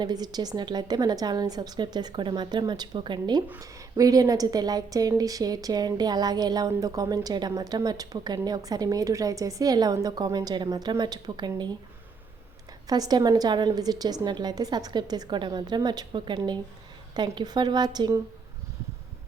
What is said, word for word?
Visit చేసినట్లయితే మన ఛానల్ని సబ్స్క్రైబ్ చేసుకోవడం మాత్రం మర్చిపోకండి. వీడియో నచ్చితే లైక్ చేయండి, షేర్ చేయండి, అలాగే ఎలా ఉందో కామెంట్ చేయడం మాత్రం మర్చిపోకండి. ఒకసారి మీరు ట్రై చేసి ఎలా ఉందో కామెంట్ చేయడం మాత్రం మర్చిపోకండి. ఫస్ట్ టైం మన ఛానల్ విజిట్ చేసినట్లయితే సబ్స్క్రైబ్ చేసుకోవడం మాత్రం మర్చిపోకండి. Thank you for watching.